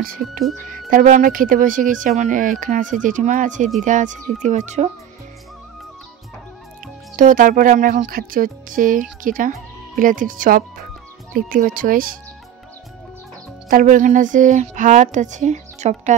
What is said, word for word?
একটু। তারপর আমরা খেতে বসে গেছি। আমার এখানে আছে জেঠিমা আছে, দিদা আছে, দেখতে পাচ্ছ। তো তারপরে আমরা এখন খাচ্ছি হচ্ছে কিটা বিলাতির চপ, দেখতে পাচ্ছ গাইস। তারপর এখানে আছে ভাত আছে, চপটা